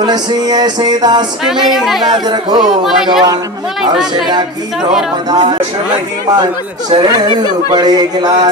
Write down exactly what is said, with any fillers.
तुलसी ऐसे दास की नहीं लाज रखो भगवान औषधा की दो पदार्थ नहीं मान शरण पड़े गिला।